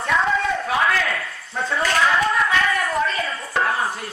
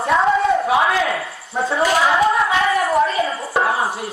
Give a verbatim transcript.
స్వామి మా చిన్న